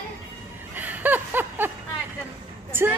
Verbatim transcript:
吃。